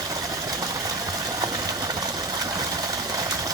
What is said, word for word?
(no speech)